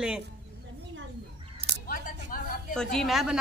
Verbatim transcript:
तो जी मैं बना